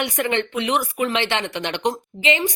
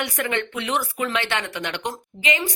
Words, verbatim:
മത്സരങ്ങൾ പുല്ലൂർ സ്കൂൾ മൈതാനത്ത് നടക്കും. ഗെയിംസ്